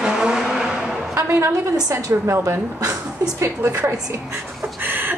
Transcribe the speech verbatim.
I mean, I live in the centre of Melbourne. These people are crazy.